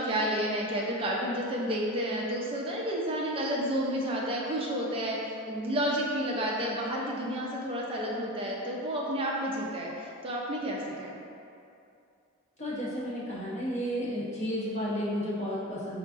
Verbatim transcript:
क्या ले रहे हैं, क्या अगर कार्टून जैसे हम देखते हैं तो उससे होता है ना कि इंसान एक अलग ज़ोन में जाता है, खुश होता है, लॉजिक नहीं लगाता है, बाहर की दुनिया से थोड़ा-सा अलग होता है, तो वो अपने आप में जीता है। तो आपने क्या सीखा? तो जैसे मैंने कहा ना, ये चीज़ वाले मुझे बहुत पसंद